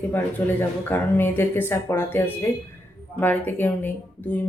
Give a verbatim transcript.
বাড়ি চলে যাব, কারণ মেয়েদেরকে স্যার পড়াতে আসবে, বাড়িতে কেউ নেই। দুই